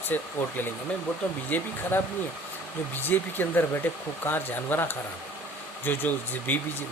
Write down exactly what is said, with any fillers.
से वोट ले लेंगे। मैं बोलता हूँ बीजेपी खराब नहीं है, जो बीजेपी के अंदर बैठे खूंखार जानवर खराब है, जो जो